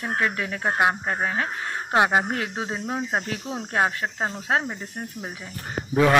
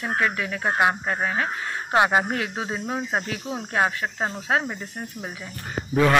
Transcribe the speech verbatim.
Kit देने का काम कर रहे हैं। तो आगामी एक दो दिन में उन सभी को उनकी आवश्यकता अनुसार मेडिसिन मिल जाएंगे।